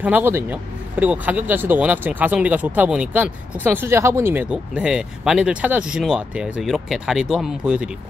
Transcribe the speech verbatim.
편하거든요. 그리고 가격 자체도 워낙 지금 가성비가 좋다 보니까 국산 수제 화분임에도 네 많이들 찾아주시는 것 같아요. 그래서 이렇게 다리도 한번 보여드리고,